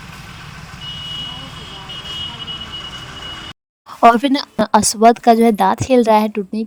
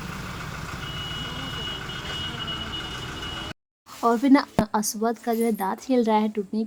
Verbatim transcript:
और फिर ना अस्वद का जो है दांत हिल रहा है टूटने